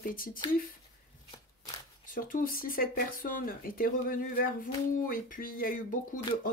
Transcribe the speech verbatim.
répétitif. Surtout si cette personne était revenue vers vous et puis il y a eu beaucoup de